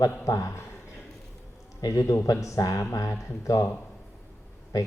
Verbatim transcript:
วัดป่าในฤดูพรรษามาท่านก็